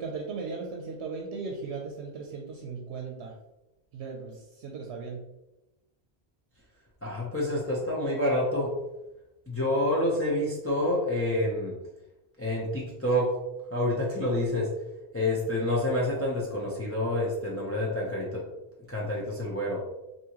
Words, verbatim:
El carterito mediano está en ciento veinte y el gigante está en trescientos cincuenta. Pues, siento que está bien. Ah, pues esta está muy barato. Yo los he visto en, en TikTok. Ahorita que lo dices, este, no se me hace tan desconocido este, el nombre de Cantaritos el Güero.